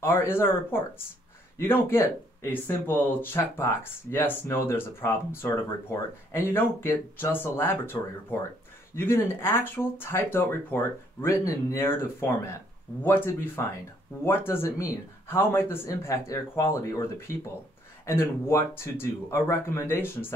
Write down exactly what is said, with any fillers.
are, is our reports. You don't get a simple checkbox, yes, no, there's a problem sort of report, and you don't get just a laboratory report. You get an actual typed out report written in narrative format. What did we find? What does it mean? How might this impact air quality or the people? And then what to do, a recommendation section.